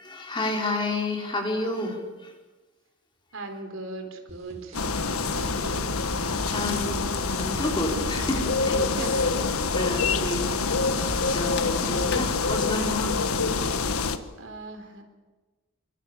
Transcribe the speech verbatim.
Hi, hi, how are you? I'm good, good. Um, too good. Thank you. Well, okay. So, yeah, what's going on? Uh,